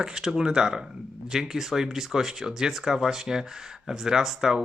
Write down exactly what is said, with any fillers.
taki szczególny dar. Dzięki swojej bliskości od dziecka właśnie wzrastał